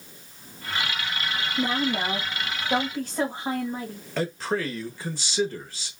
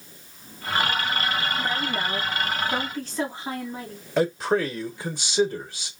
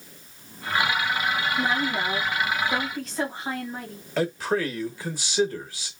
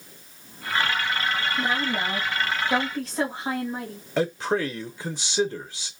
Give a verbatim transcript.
Now, now, don't be so high and mighty. I pray you, consider,